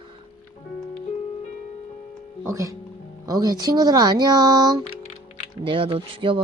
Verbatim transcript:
오케이 오케이 친구들아 안녕. 내가 너 죽여버려.